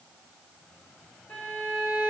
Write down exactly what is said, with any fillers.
(no speech)